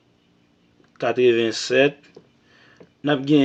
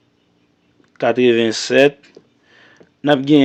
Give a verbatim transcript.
quatre-vingt-sept, n'a bien